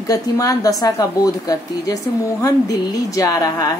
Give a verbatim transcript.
गतिमान दशा का बोध करती है। जैसे मोहन दिल्ली जा रहा है,